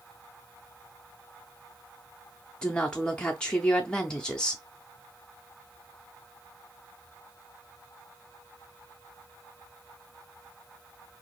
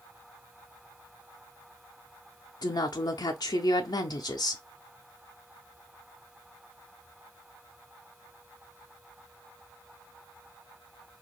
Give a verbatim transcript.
Do not look at trivial advantages.